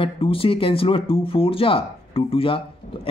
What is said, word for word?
to से cancel होगा, to four जा टू टू जा, तो